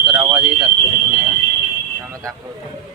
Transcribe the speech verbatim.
तर आवाज येत असतो तुम्हाला त्यामुळे दाखवतो.